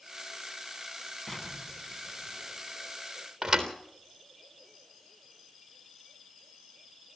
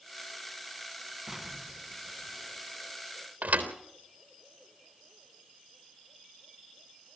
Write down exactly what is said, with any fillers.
(no speech)